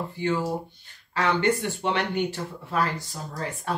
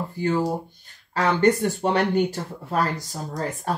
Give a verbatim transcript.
of you um, businesswoman need to find some rest.